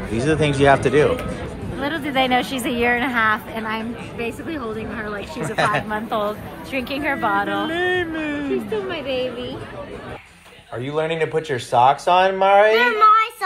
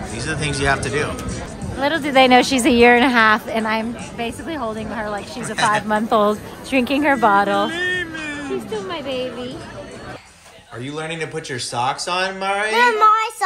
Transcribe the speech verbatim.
These are the things you have to do. Little do they know she's a year and a half, and I'm basically holding her like she's a five-month-old, drinking her bottle. She's still my baby. Are you learning to put your socks on, Mari?